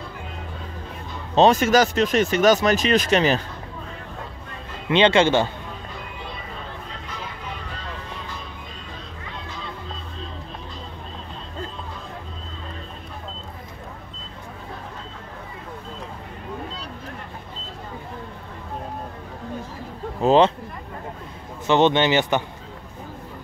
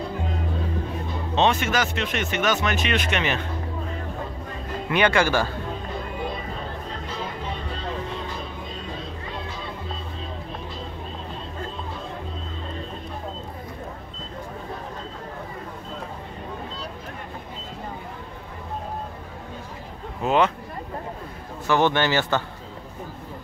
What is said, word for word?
Он всегда спешит, всегда с мальчишками. Некогда. О, свободное место.